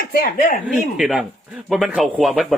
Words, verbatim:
แซ่บเด้อนิ่มพี่น้องว่ามันเข่าขวาเบิด